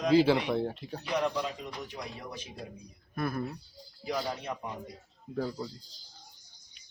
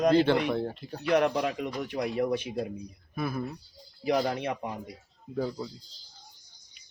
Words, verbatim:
ਵੀਹ ਦਿਨ ਪਏ ਆ। ਠੀਕ ਆ, ਗਿਆਰਾਂ ਬਾਰਾਂ ਕਿਲੋ ਦੁੱਧ ਚਵਾਈ ਜਾਊ। ਅੱਛੀ ਗਰਮੀ ਆ। ਹੂੰ ਹੂੰ, ਜ਼ਿਆਦਾ ਨਹੀਂ ਆਪਾਂ ਆਉਂਦੇ। ਬਿਲਕੁਲ ਜੀ।